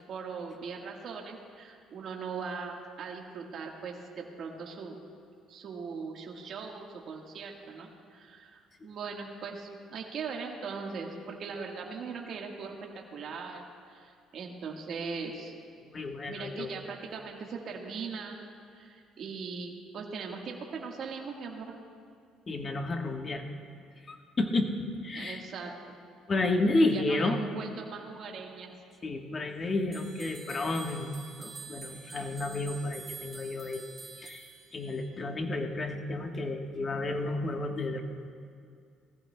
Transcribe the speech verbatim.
por obvias razones, uno no va a disfrutar pues de pronto su, su, su show, su concierto, ¿no? Bueno, pues hay que ver entonces, porque la verdad me imagino que ayer estuvo espectacular, entonces muy bueno, mira que ya prácticamente se termina y pues tenemos tiempo que no salimos, mi amor. Y menos a rumbear. Exacto. Por ahí me dijeron... Ya no hemos vuelto más hogareñas. Sí, por ahí me dijeron que de pronto, bueno, hay un amigo por ahí que tengo yo ahí, en electrónica y otro sistema que iba a haber unos juegos de